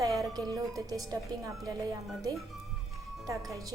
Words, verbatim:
तयार केलेलं होतं ते स्टफिंग आपल्याला यामध्ये टाकायचे.